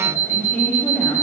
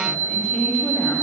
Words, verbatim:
and came to announce